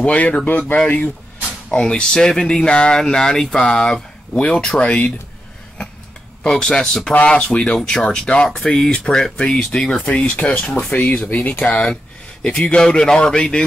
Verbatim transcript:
way under book value, only seventy-nine ninety-five. Will trade. Folks, that's the price. We don't charge dock fees, prep fees, dealer fees, customer fees of any kind. If you go to an R V dealer